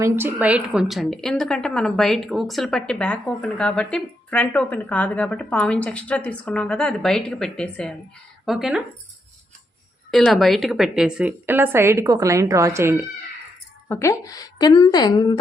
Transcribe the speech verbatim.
నుంచి బయటకు ఉంచండి. ఎందుకంటే మనం బయటకు ఉక్సులు పట్టి బ్యాక్ ఓపెన్ కాబట్టి ఫ్రంట్ ఓపెన్ కాదు కాబట్టి పావు ఇంచ్ ఎక్స్ట్రా తీసుకున్నాం కదా, అది బయటికి పెట్టేసేయాలి. ఓకేనా? ఇలా బయటికి పెట్టేసి ఇలా సైడ్కి ఒక లైన్ డ్రా చేయండి. ఓకే, కింద ఎంత